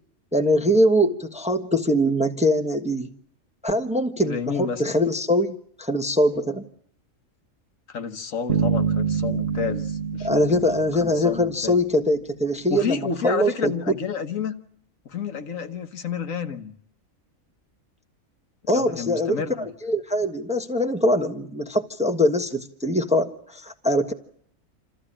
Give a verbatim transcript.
يعني غيره تتحط في المكانه دي. هل ممكن نحط خالد الصاوي؟ خالد الصاوي مثلا. خالد الصاوي طبعا، خالد الصاوي ممتاز. انا شايف انا شايف انا شايف خالد الصاوي كتاريخيا. وفي وفي على فكره من الاجيال القديمه، وفي من الاجيال القديمه في سمير غانم. اه بس انا بتكلم عن الجيل الحالي. بس سمير غانم طبعا متحط في افضل الناس اللي في التاريخ طبعا. انا بتكلم